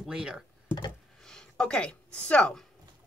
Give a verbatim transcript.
later. Okay, so